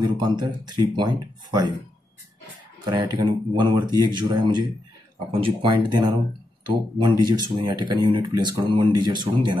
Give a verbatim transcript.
रूपांतर three point five, कारण या ठिकाणी वन वरती एक झिरो आहे, म्हणजे आपण जे पॉईंट देणार आहोत तो वन डिजिट सोडून या ठिकाणी युनिट प्लेस कडून वन डिजिट सोडून देणार.